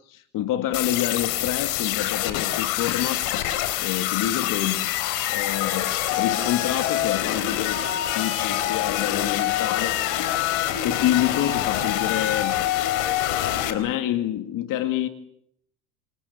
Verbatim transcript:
un po' per alleviare lo stress, un po' per tenersi in forma, eh, ti dico che ho riscontrato che anche benefici sia a livello mentale che fisico, ti fa sentire, per me in, in termini